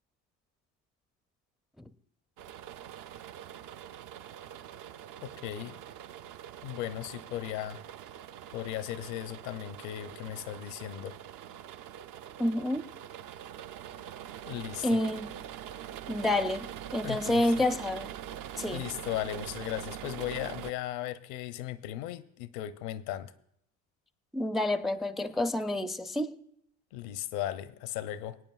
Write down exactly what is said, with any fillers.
Ok, bueno, sí podría, podría hacerse eso también que, que me estás diciendo. Ujú. Listo. Y dale, entonces Entonces, ya sabes. Sí, listo, vale, muchas gracias. Pues voy a, voy a ver qué dice mi primo y, y te voy comentando. dale, pues cualquier cosa me dices, ¿sí? Listo, dale, hasta luego.